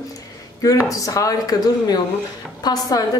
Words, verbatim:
Görüntüsü harika durmuyor mu? Pastanede